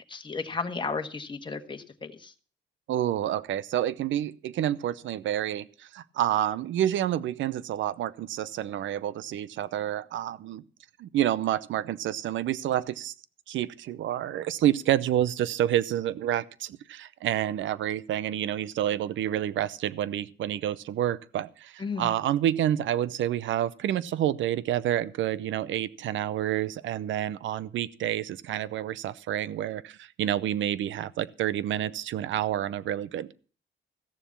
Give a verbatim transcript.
See like, how many hours do you see each other face to face? Oh, okay. So it can be it can unfortunately vary. Um, usually on the weekends, it's a lot more consistent, and we're able to see each other, um, you know, much more consistently. We still have to s- keep to our sleep schedules just so his isn't wrecked and everything. And you know, he's still able to be really rested when we when he goes to work. But Mhm. uh, on the weekends, I would say we have pretty much the whole day together at good, you know, eight ten hours. And then on weekdays is kind of where we're suffering, where you know, we maybe have like thirty minutes to an hour on a really good